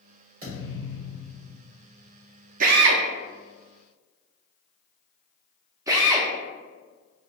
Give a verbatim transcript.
(no speech)